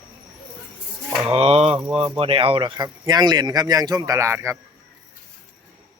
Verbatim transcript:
อ๋อบ่บ่ได้เอาหรอกครับย่างเล่นครับย่างชมตลาดครับ